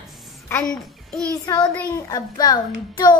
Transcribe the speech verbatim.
and he's holding a bone.